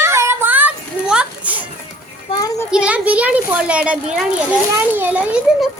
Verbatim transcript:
இதெல்லாம் பிரியாணி போடல, பிரியாணி இலை, பிரியாணி இலை இது